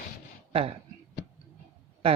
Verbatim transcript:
แปด